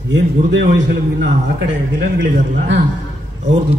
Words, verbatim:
ಏನ್ ಗುರುದೇವ ವಯಸ್ಸಲ್ಲಿ ಆ ಕಡೆ ವಿಲನ್ಗಳಿದಾರಲ್ಲ ಅವ್ರದ್ದು